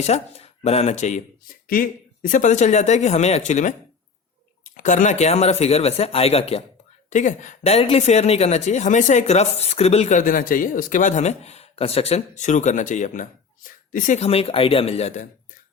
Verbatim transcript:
हमेशा बनाना चाहिए, कि इससे पता चल जाता है कि हमें एक्चुअली में करना क्या है, हमारा फिगर वैसे आएगा क्या। ठीक है, डायरेक्टली फेयर नहीं करना चाहिए, हमेशा एक रफ स्क्रिबल कर देना चाहिए, उसके बाद हमें कंस्ट्रक्शन शुरू करना चाहिए अपना। इससे हमें एक आइडिया मिल जाता है।